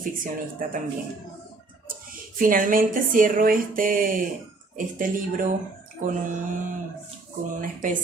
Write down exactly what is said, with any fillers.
ficcionista también. Finalmente cierro este, este libro con, un, con una especie